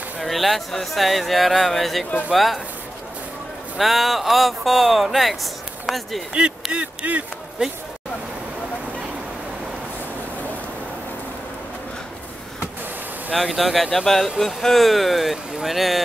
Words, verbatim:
Alhamdulillah selesai ziarah Masjid Quba. Now off for next masjid. Eat, eat, eat. Hey. Now kita kat Jabal Uhud, di mana